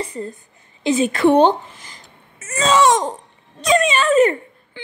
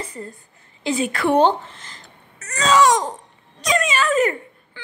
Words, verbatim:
Is it cool? No! Get me out of here!